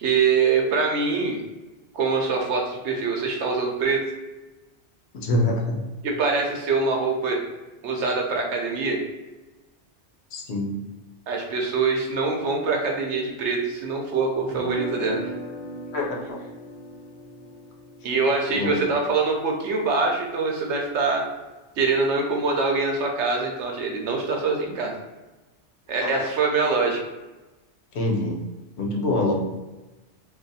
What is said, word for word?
Que pra mim, como a sua foto de perfil, você está usando preto, que parece ser uma roupa usada para academia, Sim. as pessoas não vão pra academia de preto se não for a cor favorita dela. E eu achei que você tava falando um pouquinho baixo, então você deve estar querendo não incomodar alguém na sua casa, então achei ele não está sozinho em casa. É, essa foi a minha lógica. Entendi. Muito boa, Lô.